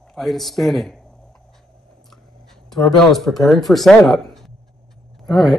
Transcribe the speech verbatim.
Light is spinning. Doorbell is preparing for setup. All right.